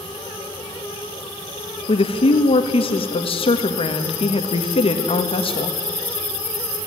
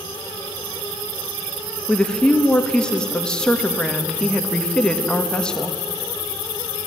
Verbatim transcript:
With a few more pieces of surturbrand he had refitted our vessel.